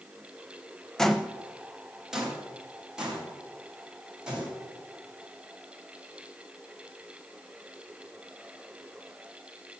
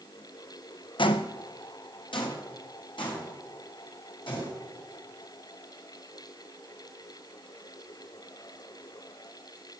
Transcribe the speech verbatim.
(no speech)